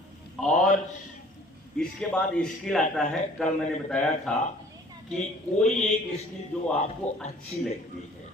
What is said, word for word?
और इसके बाद स्किल आता है। कल मैंने बताया था कि कोई एक स्किल जो आपको अच्छी लगती है,